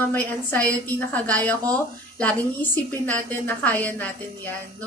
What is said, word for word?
May anxiety na kagaya ko, laging isipin natin na kaya natin yan.